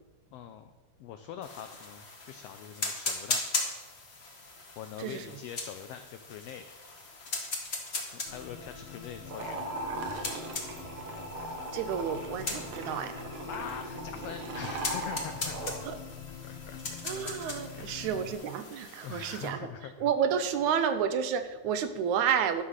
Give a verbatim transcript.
嗯，我说到它可能就想就是那个手榴弹，我能为你接手榴弹，就 grenade。I will catch grenade for you。这个我完全不知道哎。啊，加分。是，我是假粉，我是假粉。我我都说了，我就是我是博爱我。